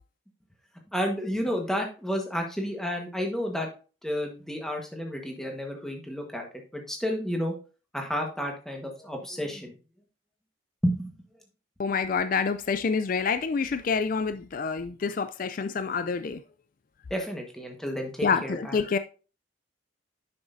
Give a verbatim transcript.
And you know that was actually, and I know that uh, they are celebrity, they are never going to look at it, but still, you know, I have that kind of obsession. Oh my god, that obsession is real. I think we should carry on with uh, this obsession some other day. Definitely. Until then, take Yeah, care. t- Bye. take care.